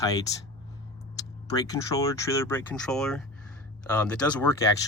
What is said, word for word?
tight brake controller, trailer brake controller. Um, that does work actually.